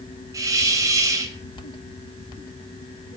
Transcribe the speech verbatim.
(no speech)